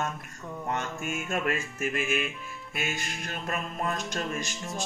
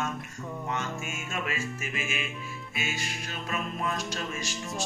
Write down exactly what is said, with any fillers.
मातीग वैष्णविः एष ब्रह्माष्ट विष्णु